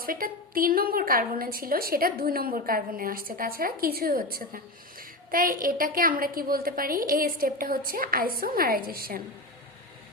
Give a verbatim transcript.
ফসফেটটা তিন নম্বর কার্বনে ছিল সেটা দুই নম্বর কার্বনে আসছে, তাছাড়া কিছুই হচ্ছে না। তাই এটাকে আমরা কি বলতে পারি, এই স্টেপটা হচ্ছে আইসোমারাইজেশন।